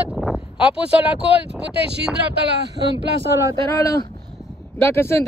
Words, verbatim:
A pus-o la colț, puteți și în dreapta la, în plasa laterală. Dacă sunt